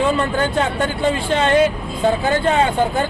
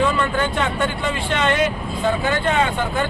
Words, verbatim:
मंत्र्यांच्या अखत्यारीतला विषय आहे. सरकारच्या सरकार